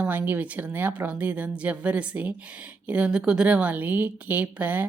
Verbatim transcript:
வாங்கி வச்சுருந்தேன். அப்புறம் வந்து இது வந்து ஜவ்வரிசி, இது வந்து குதிரைவாலி, கேப்பை,